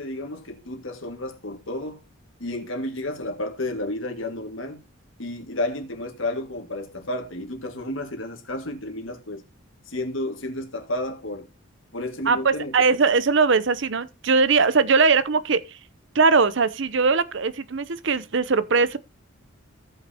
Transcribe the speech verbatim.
digamos que tú te asombras por todo y en cambio llegas a la parte de la vida ya normal y, y alguien te muestra algo como para estafarte y tú te asombras y le haces caso y terminas pues siendo, siendo estafada por, por ese mismo Ah, pues tema. a eso, eso lo ves así, ¿no? Yo diría, o sea, yo la viera como que, claro, o sea, si yo veo la, si tú me dices que es de sorpresa,